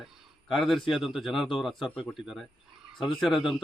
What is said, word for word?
ಕಾರ್ಯದರ್ಶಿಯಾದಂಥ ಜನಾರ್ದನ್ ಅವರು ಹತ್ತು ಸಾವಿರ ರೂಪಾಯಿ ಕೊಟ್ಟಿದ್ದಾರೆ. ಸದಸ್ಯರಾದಂಥ